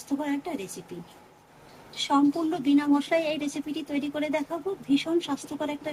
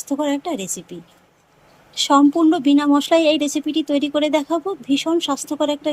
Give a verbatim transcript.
স্বাস্থ্যকর একটা রেসিপি। সম্পূর্ণ বিনা মশলায় এই রেসিপিটি তৈরি করে দেখাবো। ভীষণ স্বাস্থ্যকর একটা